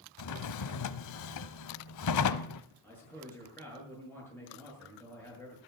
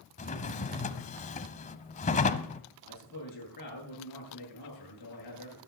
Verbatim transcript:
I suppose your crowd wouldn't want to make an offer until I have everything.